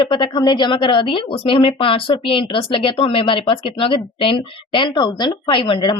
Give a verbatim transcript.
रुपए तक हमने जमा करा दिए, उसमें हमें पांच सौ रुपये इंटरेस्ट लग गया, तो हमें हमारे पास कितना हो गया ten ten thousand five hundred